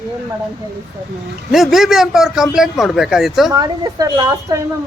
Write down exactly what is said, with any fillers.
ಏನ್ ಮಾಡಂತ ಹೇಳಿ ಸರ್ ನೀವು ಬಿ ಬಿ ಎಂ ಪಿ ಅವ್ರ ಕಂಪ್ಲೇಂಟ್ ಮಾಡ್ಬೇಕಾಗಿತ್ತು ಮಾಡಿದೆ ಸರ್ ಲಾಸ್ಟ್ ಟೈಮ್